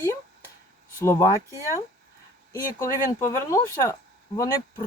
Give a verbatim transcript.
Словакія. І коли він повернувся, вони